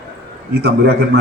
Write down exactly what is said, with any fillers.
ഈ തമ്പുരാക്കന്മാർ